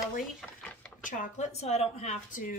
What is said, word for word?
chocolate so I don't have to